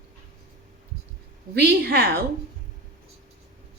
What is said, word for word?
We have